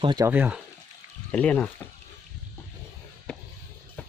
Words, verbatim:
Ôi cháu phía hả? Cái liền à?